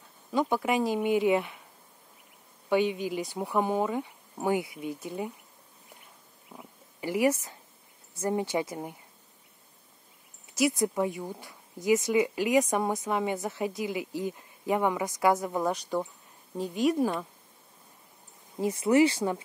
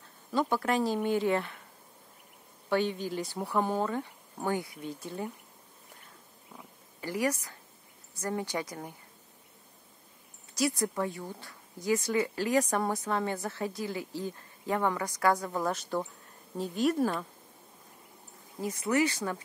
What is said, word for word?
Ну, по крайней мере, появились мухоморы. Мы их видели. Лес замечательный. Птицы поют. Если лесом мы с вами заходили, и я вам рассказывала, что не видно, не слышно